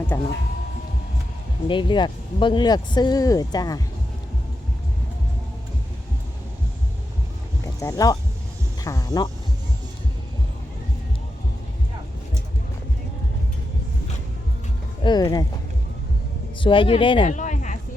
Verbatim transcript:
จ้ะเนาะได้เลือกเบิ่งเลือกซื้อจ้ะก็จะเลาะถาเนาะเออน่ะสวยอยู่ได้น่ะ